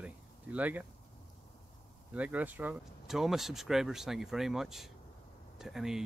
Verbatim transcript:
Do you like it? You like the restaurant? To all my subscribers, thank you very much. To any